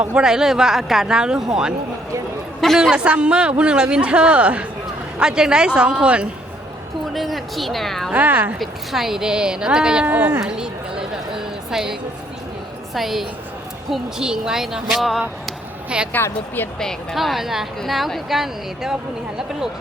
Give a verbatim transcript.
บอกบ่ได้เลยว่าอากาศหนาวหรือร้อนผู้นึงละซัมเมอร์ผู้นึงละวินเทอร์อาจจะได้สองคนผู้นึงหัดขี่หนาวเป็นไข่แดงนะแต่ก็อยากออกมาลิ้นกันเลยแบบเออใส่ใส่คุมชิงไว้นะบ่ให้อากาศบ่เปลี่ยนแปลงแบบนั้นหนาวคือกันนี่แต่ว่าผู้นี้หันแล้วเป็นโรค